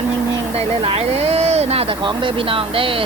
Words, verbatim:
แห้งๆได้หลายๆเด้อหน้าแต่ของเด้อพี่น้องเด้อ